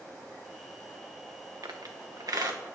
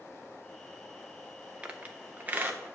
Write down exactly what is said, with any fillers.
(no speech)